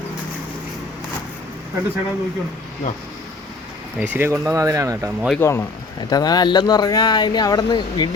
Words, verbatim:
മേശിരിയെ കൊണ്ടുവന്ന അതിനാണ് കേട്ടോ, നോക്കിക്കോളണം. ഏറ്റവും അല്ലെന്ന് പറഞ്ഞാൽ ഇനി അവിടെ നിന്ന്